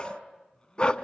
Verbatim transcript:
(no speech)